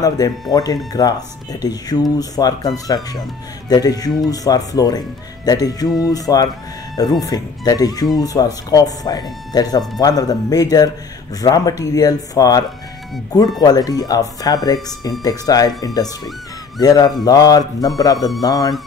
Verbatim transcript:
One of the important grass that is used for construction, that is used for flooring, that is used for roofing, that is used for scaffolding. That is one of the major raw material for good quality of fabrics in textile industry. There are large number of the non